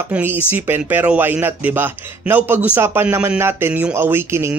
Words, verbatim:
kung iisipin, pero why not, diba? Now, pag-usapan naman natin yung awakening